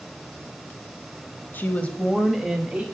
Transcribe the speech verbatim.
She was born in eighteen